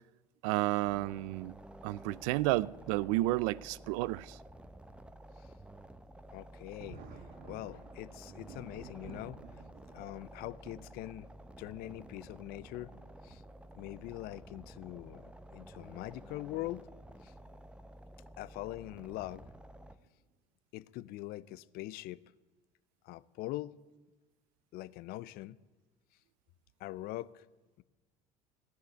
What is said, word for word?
and and pretend that, that we were like explorers. Okay, well, it's it's amazing, you know, um, how kids can turn any piece of nature maybe like into into a magical world. A falling log, it could be like a spaceship, a portal, like an ocean, a rock